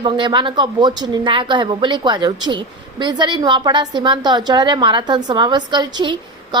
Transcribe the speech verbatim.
ଏବଂ ଏମାନଙ୍କ ବୋଚ୍ ନିର୍ଣ୍ଣାୟକ ହେବ ବୋଲି କୁହାଯାଉଛି। ବିଜେଡି ନୂଆପଡ଼ା ସୀମାନ୍ତ ଅଞ୍ଚଳରେ ମାରାଥନ୍ ସମାବେଶ କରିଛି।